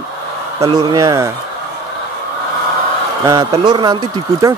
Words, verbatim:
telurnya. Nah, telur nanti di gudang